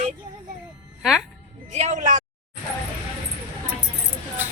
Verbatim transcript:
हा जेवला